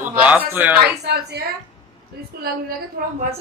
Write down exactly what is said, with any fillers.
हमारे साथ सत्ताईस साल से है, तो इसको लग रहा है कि थोड़ा हमारे